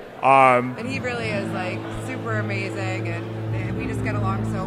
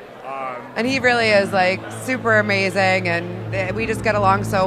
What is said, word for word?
Um, and he really is like super amazing, and we just get along so